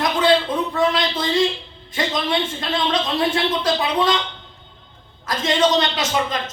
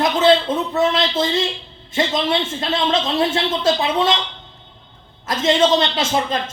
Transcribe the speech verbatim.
ঠাকুরের অনুপ্রেরণায় তৈরি সেই কনভেনশন, সেখানে আমরা কনভেনশন করতে পারবো না। আজকে এইরকম একটা সরকার